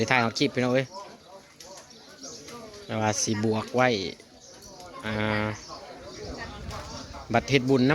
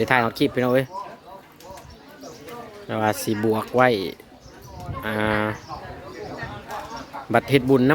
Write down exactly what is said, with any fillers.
ถ่ายเอาคลิปไปหน่อยแต่ว่าสีบวกไว้อ่าบัตรเฮ็ดบุญ